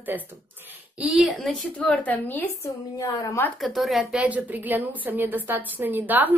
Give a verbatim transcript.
тесту. И на четвертом месте у меня аромат, который опять же приглянулся мне достаточно недавно.